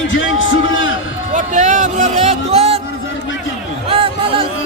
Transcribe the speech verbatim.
Cenk su bilan